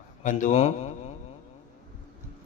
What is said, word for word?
बंधुओं,